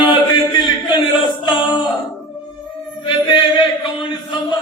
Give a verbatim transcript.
देतील कण रस्ता ते देवे कौन